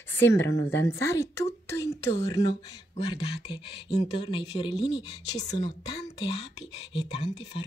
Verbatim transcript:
Sembrano danzare tutto intorno. Guardate, intorno ai fiorellini ci sono tante api e tante farfalle.